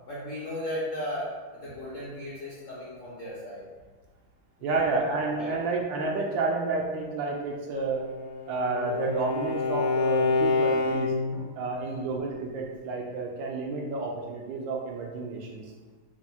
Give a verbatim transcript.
but we know that the the golden periods is coming from their side, Yeah, yeah, and right? and like another challenge, I think like it's uh, uh, the dominance of uh, few countries uh, in global cricket, like uh, can limit the opportunities of emerging nations.